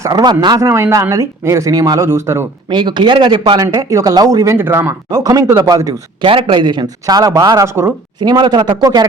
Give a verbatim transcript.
సర్వనాశనం అయిందా అన్నది మీరు సినిమాలో చూస్తారు. మీకు క్లియర్ గా చెప్పాలంటే ఇది ఒక love revenge drama. Now coming to the positives. Characterisations చాలా బాగా రాసుకురు. సినిమాలో చాలా తక్కువ క్యారెక్టర్